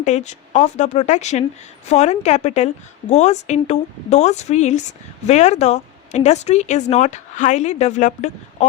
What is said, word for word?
percentage of the protection foreign capital goes into those fields where the industry is not highly developed or